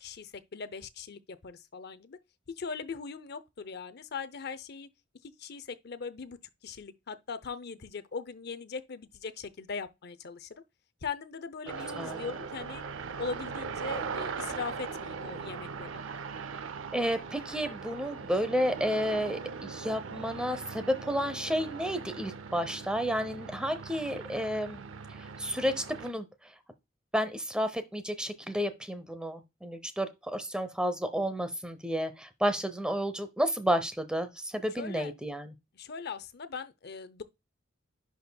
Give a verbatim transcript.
kişiysek bile beş kişilik yaparız falan gibi. Hiç öyle bir huyum yoktur yani. Sadece her şeyi iki kişiysek bile böyle bir buçuk kişilik, hatta tam yetecek, o gün yenecek ve bitecek şekilde yapmaya çalışırım. Kendimde de böyle bir yol izliyorum ki hani olabildiğince e, israf etmeyeyim o yemekleri. Eee, peki bunu böyle, eee, yapmana sebep olan şey neydi ilk başta? Yani hangi, emm, süreçte bunu ben israf etmeyecek şekilde yapayım bunu, hani üç dört porsiyon fazla olmasın diye başladığın o yolculuk nasıl başladı? Sebebin Şöyle neydi yani? şöyle aslında ben e,